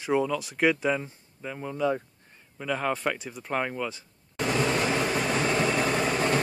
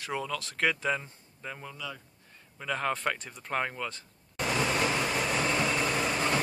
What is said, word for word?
or not so good, then then we'll know. We know how effective the ploughing was.